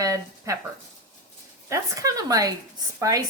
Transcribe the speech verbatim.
red pepper. That's kind of my spice